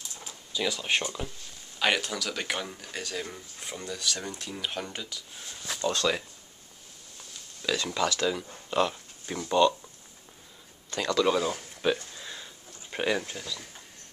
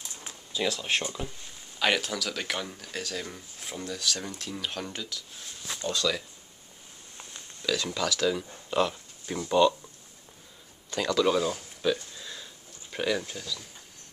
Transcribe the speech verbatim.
I think it's like a shotgun. And it turns out the gun is um, from the seventeen hundreds. Obviously, it's been passed down, or been bought. I think, I don't really know, but pretty interesting.